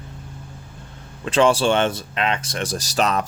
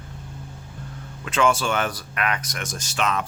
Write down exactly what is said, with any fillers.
which also has, acts as a stop